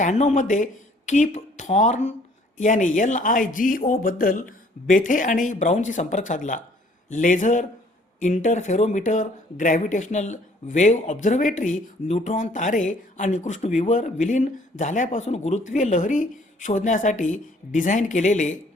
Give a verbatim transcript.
शहाण्णवमध्ये keep thorn याने L I जी ओबद्दल बेथे आणि ब्राऊनशी संपर्क साधला. Laser interferometer, gravitational wave observatory, neutron तारे आणि कृष्णविवर विलीन झाल्यापासून गुरुत्वीय लहरी शोधण्यासाठी डिझाईन केलेले